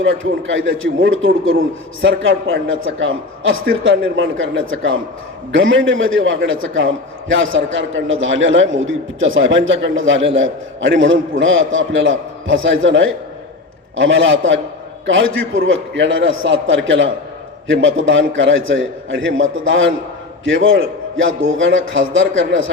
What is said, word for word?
ठेवून कायद्याची मोडतोड करून सरकार पाडण्याचं काम, अस्थिरता निर्माण करण्याचं काम, घमेंडीमध्ये वागण्याचं काम ह्या सरकारकडनं झालेलं आहे, मोदीच्या साहेबांच्याकडनं झालेलं आहे. आणि म्हणून पुन्हा आता आपल्याला फसायचं नाही. आम्हाला आता काळजीपूर्वक येणाऱ्या सात तारखेला हे मतदान करायचं आहे. आणि हे मतदान केवळ या दोघांना खासदार करण्यासाठी